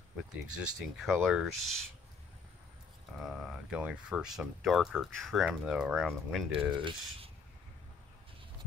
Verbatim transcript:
with the existing colors. Uh, going for some darker trim though around the windows.